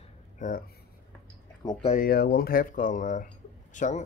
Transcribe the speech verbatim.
Một cây quấn thép còn xoắn.